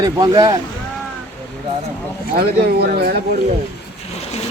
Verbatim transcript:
போங்க, ஒரு இலை போடுங்க.